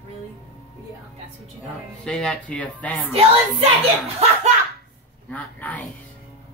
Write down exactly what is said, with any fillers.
Really? Yeah. That's what you got. Don't say that to your family. Still in second! Not nice.